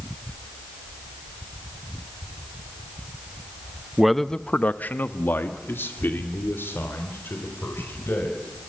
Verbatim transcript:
Whether the production of light is fittingly assigned to the first day.